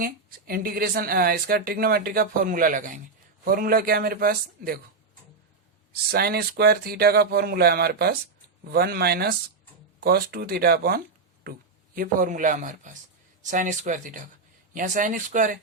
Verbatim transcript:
Integration इसका trigonometry का formula लगाएंगे। फॉर्मूला क्या है मेरे पास, देखो साइन स्क्वायर थीटा का फॉर्मूला है हमारे पास one minus cos two theta upon two, ये फॉर्मूला है हमारे पास साइन स्क्वायर थीटा का। यहाँ साइन स्क्वायर है